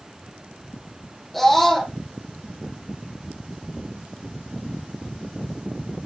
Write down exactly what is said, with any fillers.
(no speech)